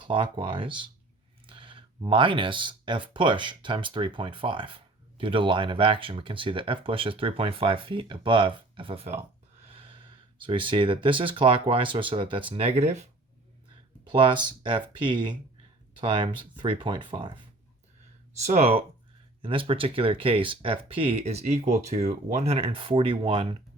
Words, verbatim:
clockwise minus F push times three point five. Due to line of action, we can see that F push is three point five feet above F F L. So we see that this is clockwise, so, so that that's negative plus F P times three point five. So in this particular case, F P is equal to one hundred forty-one